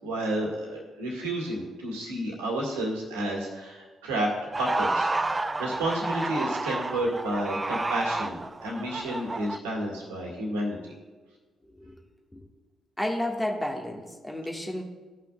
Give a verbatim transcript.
while uh, refusing to see ourselves as trapped authors. Responsibility is tempered by compassion, ambition is balanced by humanity. I love that balance. Ambition